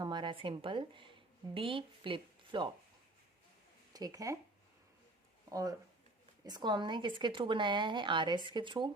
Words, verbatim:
हमारा simple D flip flop, ठीक है। और इसको हमने किसके थ्रू बनाया है, आर एस के थ्रू।